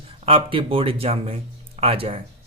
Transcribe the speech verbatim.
आपके board exam में आ जाए।